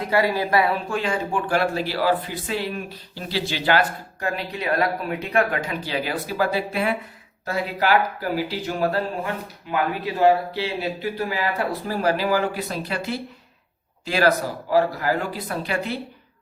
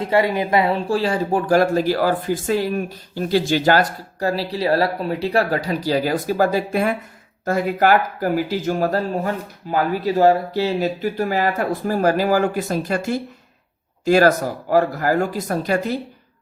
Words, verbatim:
अधिकारी नेता हैं उनको यह रिपोर्ट गलत लगी और फिर से इन इनके जांच करने के लिए अलग कमेटी का गठन किया गया। उसके बाद देखते हैं तहकीकात कमेटी जो मदन मोहन मालवीय के द्वारा के नेतृत्व में आया था, उसमें मरने वालों की संख्या थी तेरह सौ और घायलों की संख्या थी